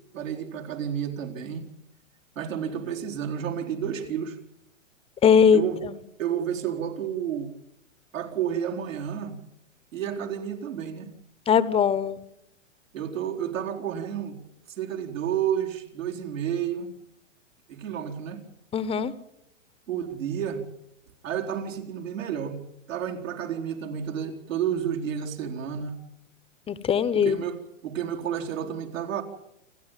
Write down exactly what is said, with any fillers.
Parei de ir para academia também, mas também estou precisando. Eu já aumentei dois quilos. Eu Eita. vou, eu vou ver se eu volto a correr amanhã e a academia também, né? É bom. Eu tô, eu tava correndo cerca de dois, dois e meio quilômetros, né? Uhum. Por dia. Aí eu tava me sentindo bem melhor. Tava indo pra academia também toda- todos os dias da semana. Porque o Entendi. meu, porque meu colesterol também tava alto.